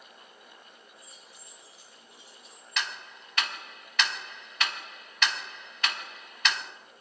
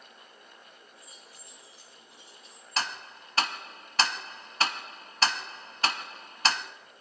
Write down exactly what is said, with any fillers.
(no speech)